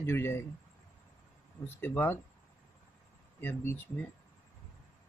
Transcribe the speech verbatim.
जुड़ जाएगी। उसके बाद यह बीच में